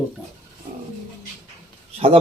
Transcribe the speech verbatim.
সাদা